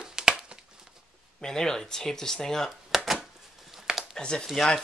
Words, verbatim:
Man, they really taped this thing up as if the iPhone